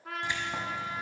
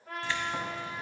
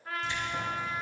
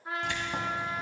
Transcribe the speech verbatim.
(no speech)